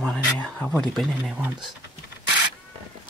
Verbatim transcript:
one in here. I've already been in there once.